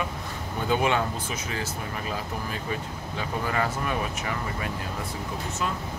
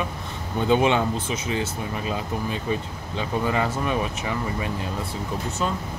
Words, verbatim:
Majd a volánbuszos részt majd meglátom még, hogy lekamerázom-e vagy sem, vagy mennyien leszünk a buszon.